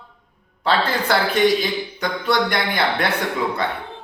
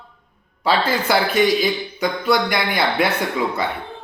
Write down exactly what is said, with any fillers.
पाटील सारखे एक तत्वज्ञानी अभ्यासक लोक आहेत.